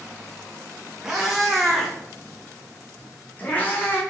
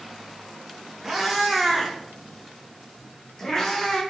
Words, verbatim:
(no speech)